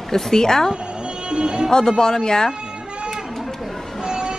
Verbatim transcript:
The seat out? Oh, the bottom, yeah?